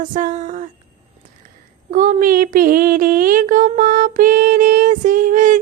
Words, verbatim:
घूमी फिरी घुमा फिरी शिव